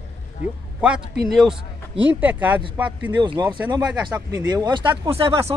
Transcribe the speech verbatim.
Viu? Quatro pneus impecáveis, quatro pneus novos, você não vai gastar com pneu. Olha o estado de conservação